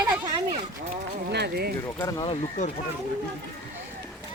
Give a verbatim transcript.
என்னது லுக் ஒரு போட்டோ